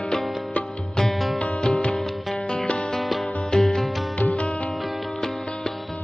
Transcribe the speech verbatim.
(no speech)